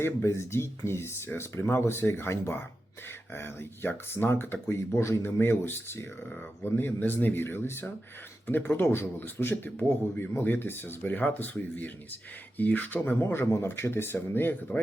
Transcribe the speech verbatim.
Бездітність сприймалося як ганьба, як знак такої Божої немилості. Вони не зневірилися, вони продовжували служити Богові, молитися, зберігати свою вірність. І що ми можемо навчитися в них?